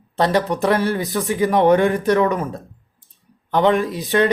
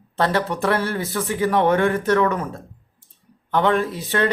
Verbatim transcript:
തൻ്റെ പുത്രനിൽ വിശ്വസിക്കുന്ന ഓരോരുത്തരോടുമുണ്ട്. അവൾ ഈശോയുടെ